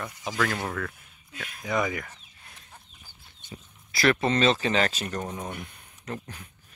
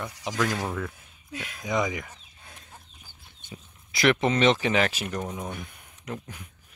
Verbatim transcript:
I'll bring him over here. Here, out here. Triple milking action going on. Nope.